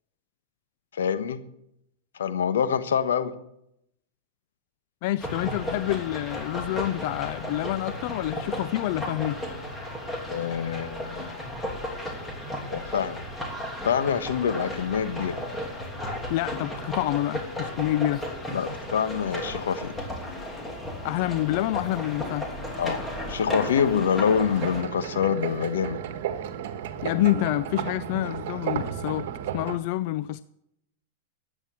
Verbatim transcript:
فاهمني؟ فالموضوع كان صعب قوي. ماشي. طب انت بتحب ال- الرز باللبن بتاع باللبن اكتر ولا تشوفه فيه ولا فهمي؟ آه، فاهم فاهم عشان بيبقى كمية كبيرة. لا طب كطعم بقى مش كمية كبيرة. لا، طعم الشيخ وفيه. احلى من باللبن واحلى من الفهم. اه، الشيخ وفيه وبيبقى لون بالمكسرات بيبقى جامد. يا ابني انت مفيش حاجة اسمها رز باللبن بالمكسرات، اسمها رز باللبن بالمكسرات.